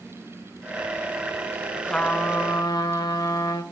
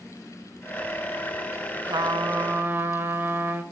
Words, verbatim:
(no speech)